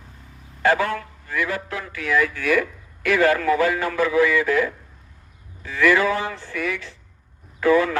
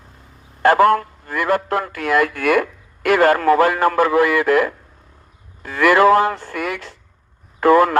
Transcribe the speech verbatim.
এবং জীবাত্তন টিআই দিয়ে এবার মোবাইল নম্বর গড়িয়ে দেয় জিরো ওয়ান সিক্স টু